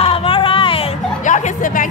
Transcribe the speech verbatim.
Um, all right. Y'all can sit back.